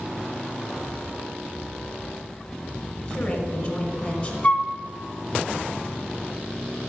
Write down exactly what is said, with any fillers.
During the joint venture.